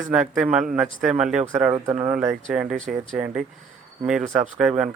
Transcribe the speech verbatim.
నచ్చితే నచ్చితే మళ్ళీ ఒకసారి అడుగుతున్నాను, లైక్ చేయండి, షేర్ చేయండి. మీరు సబ్స్క్రైబ్ కనుక